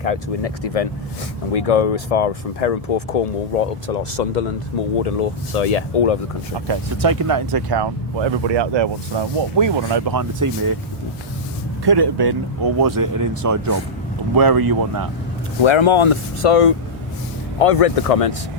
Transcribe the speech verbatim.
out to a next event, and we go as far from Perranporth, Cornwall, right up to like Sunderland, more Warden Law. So yeah, all over the country. Okay, so taking that into account, what everybody out there wants to know, what we want to know behind the team here, could it have been, or was it an inside job? And where are you on that? Where am I on the... So, I've read the comments.